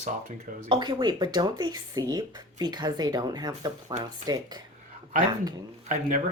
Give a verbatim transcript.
soft and cozy. Okay, wait, but don't they seep because they don't have the plastic backing? I've, I've never